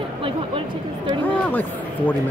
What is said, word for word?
Like what would it take us? thirty minutes? Uh, like forty minutes.